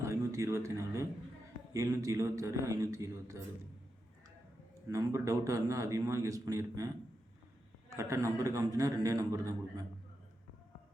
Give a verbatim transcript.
ஐநூற்றி இருபத்தி நாலு எழுநூற்றி இருபத்தாறு ஐநூற்றி இருபத்தாறு. நம்பர் டவுட்டாக இருந்தால் அதிகமாக யூஸ் பண்ணியிருப்பேன். கரெக்டாக நம்பர் காமிச்சுன்னா ரெண்டே நம்பர் தான் கொடுப்பேன்.